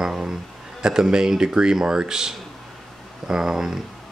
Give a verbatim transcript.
um, at the main degree marks. Um,